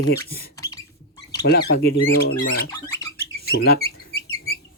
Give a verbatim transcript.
hits. Wala pa gid hinuon ma sulat.